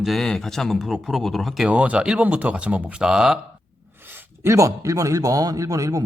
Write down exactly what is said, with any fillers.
문제 같이 한번 풀어, 풀어보도록 할게요. 자, 일 번부터 같이 한번 봅시다. 일 번, 일 번에 일 번, 일 번에 일 번